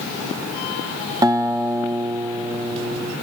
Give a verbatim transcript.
(no speech)